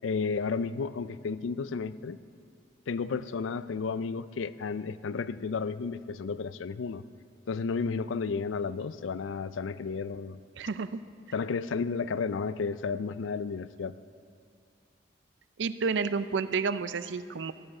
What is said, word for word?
Eh, ahora mismo, aunque esté en quinto semestre, tengo personas, tengo amigos que han- están repitiendo ahora mismo investigación de operaciones uno. Entonces no me imagino cuando lleguen a las dos se van a, se van a querer, se van a querer salir de la carrera, no van a querer saber más nada de la universidad. ¿Y tú en algún punto, digamos así, como